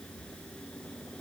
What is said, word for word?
(no speech)